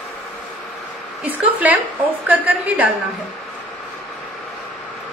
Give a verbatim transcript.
इसको flame of कर कर ही डालना है।